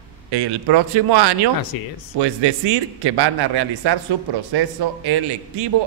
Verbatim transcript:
el próximo año, así es, pues decir que van a realizar su proceso electivo